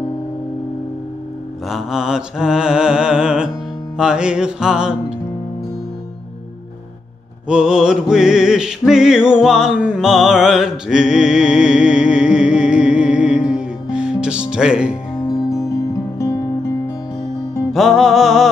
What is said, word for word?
that e'er I've had would wish me one more day to stay. But